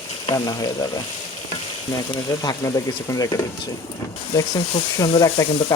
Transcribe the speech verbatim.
রান্না হয়ে যাবে। আমি এখন এটা ঢাকনাটা কিছুক্ষণ রেখে দিচ্ছি। দেখছেন খুব সুন্দর একটা কিন্তু